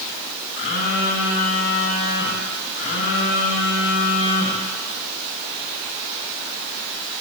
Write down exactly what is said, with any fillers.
(no speech)